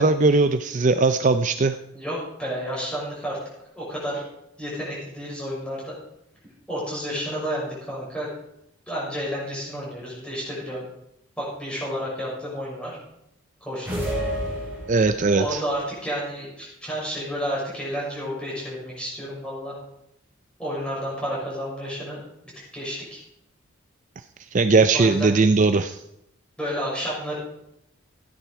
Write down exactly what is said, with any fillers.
görüyorduk sizi. Az kalmıştı. Yok be, yaşlandık artık. O kadar yetenekli değiliz oyunlarda. otuz yaşına dayandık kanka. Anca eğlencesini oynuyoruz. Bir de işte biliyorum, bak bir iş olarak yaptığım oyun var. Koçluk. Evet evet. Orada artık yani her şey böyle artık eğlence O P'ye çevirmek istiyorum valla. Oyunlardan para kazanma yaşını bir tık geçtik. Ya O gerçi yüzden dediğin doğru. böyle akşamları